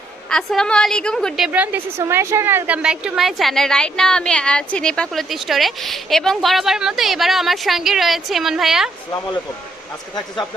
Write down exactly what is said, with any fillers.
আসসালামু আলাইকুম, good day bran, this is Sumaiya Shahnaz, welcome back to my channel. Right now আমি আছি নিপাকুলতি স্টোরে এবং বরাবর মতো এবারও আমার সঙ্গে রয়েছে ইমন ভাইয়া। আসসালামু আলাইকুম। আজকে থাকছে